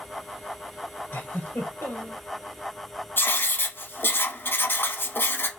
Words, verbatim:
(no speech)